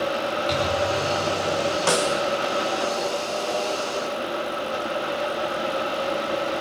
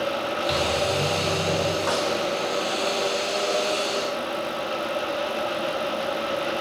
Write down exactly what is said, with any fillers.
(no speech)